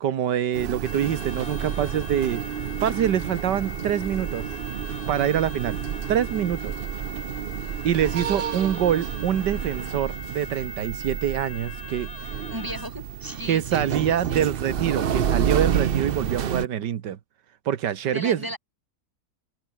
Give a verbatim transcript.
como de lo que tú dijiste, no son capaces de... Parce, les faltaban tres minutos para ir a la final. Tres minutos. Y les hizo un gol un defensor de treinta y siete años que... Un viejo. Sí, que salía sí. del retiro, que salió del retiro y volvió a jugar en el Inter. Porque a Sherby...